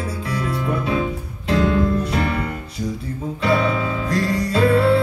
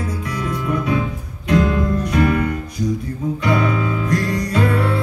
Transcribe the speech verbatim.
me quieres guardar, yo te invocar.